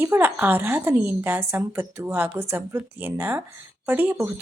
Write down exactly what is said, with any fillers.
ಇವಳ ಆರಾಧನೆಯಿಂದ ಸಂಪತ್ತು ಹಾಗೂ ಸಮೃದ್ಧಿಯನ್ನು ಪಡೆಯಬಹುದು.